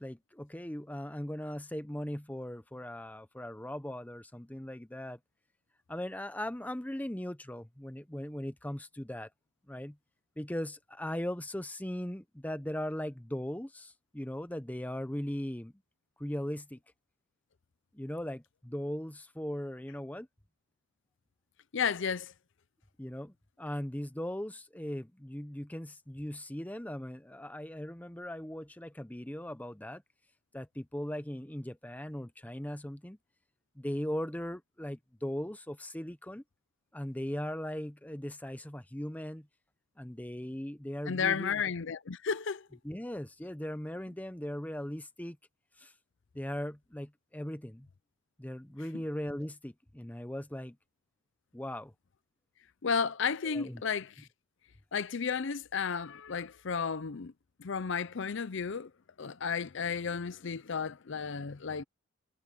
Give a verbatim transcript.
like, okay, uh, I'm gonna save money for for a for a robot or something like that. I mean, I, I'm I'm really neutral when it when, when it comes to that, right? Because I also seen that there are like dolls, you know, that they are really realistic, you know, like dolls for, you know what, Yes, yes. you know, and these dolls, uh, you you can s- you see them. I mean, I I remember I watched like a video about that, that people like in in Japan or China something, they order like dolls of silicone, and they are like uh, the size of a human, and they they are And they're really, marrying them. yes, yes, they're marrying them, they're realistic, they are like everything, they're really realistic, and I was like, wow. Well, I think Um, like like to be honest, um, like from from my point of view, I I honestly thought uh, like